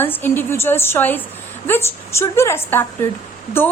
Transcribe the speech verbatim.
individual's choice, which should be respected. Though